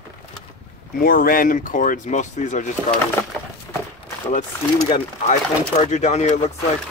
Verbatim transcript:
More random cords. Most of these are just garbage. But let's see. We got an iPhone charger down here, it looks like.